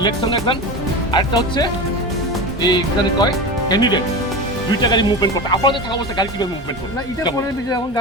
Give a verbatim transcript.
Election একজন আরেকটা হচ্ছে এই কয় ক্যান্ডিডেট দুইটা গাড়ি মুভমেন্ট করতে আপনাদের থাকা অবস্থায় গাড়ি কিভাবে মুভমেন্ট করবে না এটা পরের বিষয়। এখন